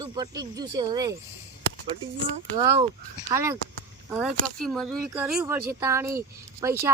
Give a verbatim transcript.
પટી ગયું છે હવે પટી ગયું હા ખાલી હવે ચોખ્ખી મજૂરી કરવી પડશે તાણી પૈસા